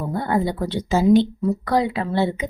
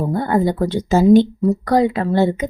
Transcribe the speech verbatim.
அதில் கொஞ்சம் தண்ணி முக்கால் டம்ளருக்கு